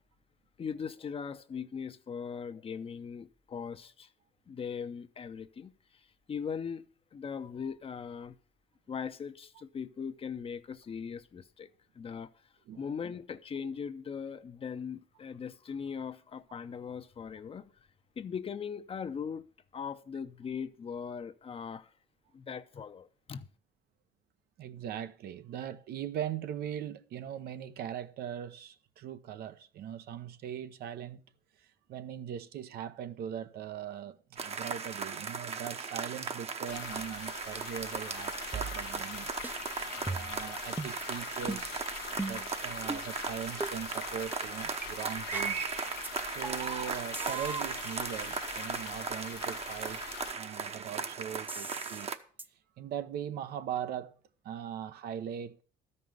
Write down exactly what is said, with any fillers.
Yudhishthira's weakness for gaming cost them everything. Even the wi- uh, wisest people can make a serious mistake. The moment changed the den- uh, destiny of a Pandavas forever. It becoming a root of the great war uh, that followed. Exactly. That event revealed, you know, many characters' true colors. You know, some stayed silent when injustice happened to that uh, Draupadi. You know, that silence became an unforgivable act for the moment. Uh, epic teaches that uh, that silence can support, you know, wrongdoing. So uh, courage is needed, you know, not only to fight uh, but also to speak. In that way, Mahabharat uh, highlight